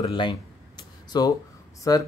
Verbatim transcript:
ஒரு line. So sir